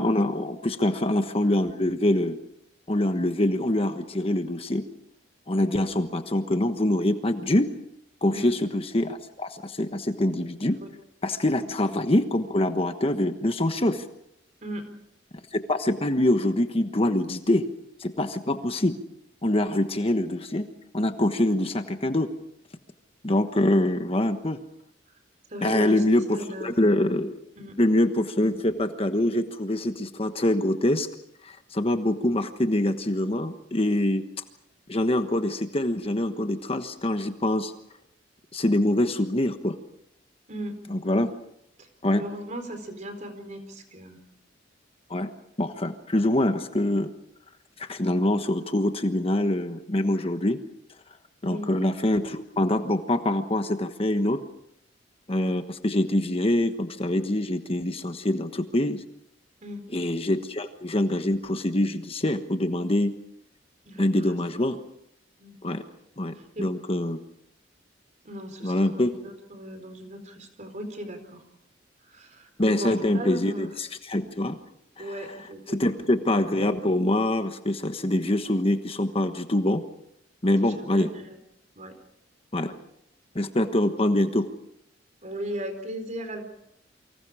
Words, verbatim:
On a, on- puisqu'à la fin, à la fin, on lui a enlevé le, on lui a enlevé le- on lui a retiré le dossier. On a dit à son patron que non, vous n'auriez pas dû confier ce dossier à, à- à ce- à cet individu parce qu'il a travaillé comme collaborateur de, de son chef. Mm. C'est pas, c'est pas lui aujourd'hui qui doit l'auditer. C'est pas, c'est pas possible. On lui a retiré le dossier, on a confié le dossier à quelqu'un d'autre. Donc, euh, voilà un peu. Ça Euh, fait, le milieu ça professionnel, fait. euh, Mm. le milieu professionnel ne fait pas de cadeau. J'ai trouvé cette histoire très grotesque. Ça m'a beaucoup marqué négativement et j'en ai encore des séquelles, j'en ai encore des traces. Quand j'y pense, c'est des mauvais souvenirs, quoi. Mm. Donc voilà. Ouais, Heureusement, ça s'est bien terminé parce que. ouais. Bon, enfin, plus ou moins, parce que finalement, on se retrouve au tribunal, euh, même aujourd'hui. Donc, euh, Mm. l'affaire est toujours pendant, bon, pas par rapport à cette affaire, une autre, euh, parce que j'ai été viré, comme je t'avais dit, j'ai été licencié de l'entreprise Mm. et j'ai j'ai j'ai engagé une procédure judiciaire pour demander un Réparation. dédommagement. Mm. Ouais, ouais. Et Donc, euh, non, ce voilà sera un dans peu. une autre, euh, dans une autre histoire. Ok, d'accord. Ben, ça a Bon, été un là, plaisir de discuter avec toi. ouais, C'était peut-être pas agréable pour moi, parce que ça, c'est des vieux souvenirs qui sont pas du tout bons. Mais bon, je allez, comprends. Ouais. ouais. J'espère te reprendre bientôt. Oui, avec plaisir.